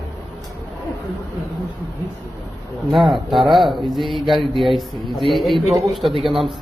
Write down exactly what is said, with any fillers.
না, তারা এই যে এই গাড়ি দিয়ে আইছে, এই যে এই প্রবস্তা থেকে নামছে।